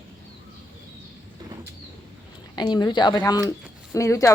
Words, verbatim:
อันนี้ไม่รู้จะเอาไปทำไม่รู้จะ